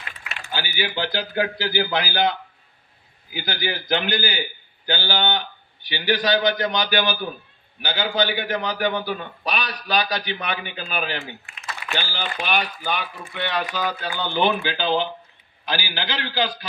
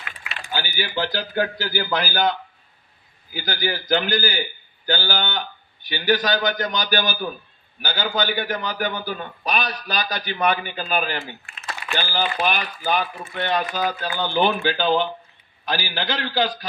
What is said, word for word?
आणि जे बचत गटचे जे महिला इथं जे जमलेले त्यांना शिंदे साहेबाच्या माध्यमातून नगरपालिकेच्या माध्यमातून पाच लाखाची मागणी करणार आहे आम्ही. त्यांना पाच लाख रुपये असा त्यांना लोन भेटावा आणि नगर विकास